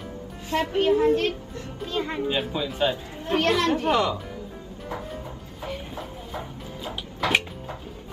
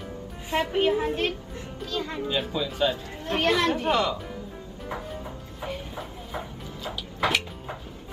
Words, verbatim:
Have three hundred. Three hundred. Yeah, put it inside. Three hundred.